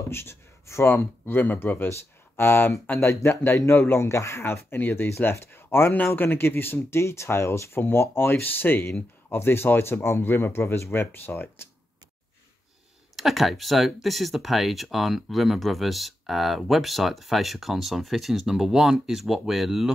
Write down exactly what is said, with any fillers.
from Rimmer Brothers. Um, and they, they no longer have any of these left. I'm now going to give you some details from what I've seen of this item on Rimmer Brothers website. Okay, so this is the page on Rimmer Brothers uh, website. The fascia console fittings number one is what we're looking